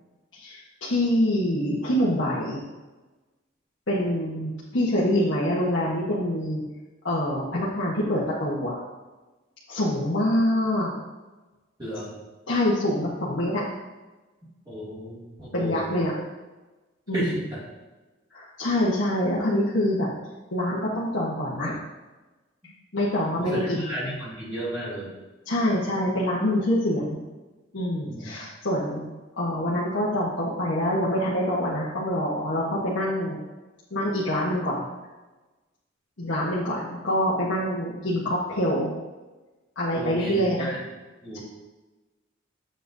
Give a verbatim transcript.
ที่ที่มุมไบเป็นพี่เคยได้ยินไหมโรงแรมที่จะมีเอ่อพนักงานที่เปิดประตูอะสูงมากเหรอใช่สูงแบบสองเมตรอะโอ้โอ้โหเป็นยักษ์เลยอะอืมใช่ใช่แล้วคราวนี้คือแบบร้านก็ต้องจองก่อนนะไม่จองก็ไม่แสดงได้กินว่าร้านนี้คนกินเยอะมากเลยใช่ใช่เป็นร้านที่มีชื่อเสียงอืมอืมส่วนเอ่อวันนั้นก็จองโต๊ะไปแล้วยังไม่ทันได้โต๊ะอะนะต้องรอแล้วก็ไปนั่งนั่งอีกร้านหนึ่งก่อนอีกร้านหนึ่งก่อนก็ไปนั่งกินค็อกเทลอะไรไปโอ้มีเรื่อยๆนะ มีได้ถูก